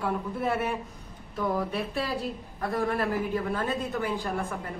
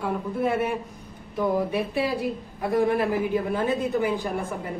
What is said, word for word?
कान खुद दे दें। तो देखते हैं जी, अगर उन्होंने हमें वीडियो बनाने दी तो मैं इंशाल्लाह सब